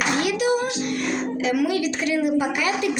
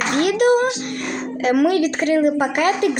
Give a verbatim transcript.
відео ми відкрили пакетик